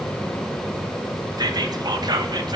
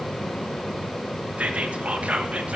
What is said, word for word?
Delete Marco window.